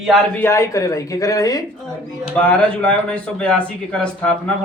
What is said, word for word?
RBI करे रही के करे रही बारह जुलाई उन्नीस सौ बयासी के कर स्थापना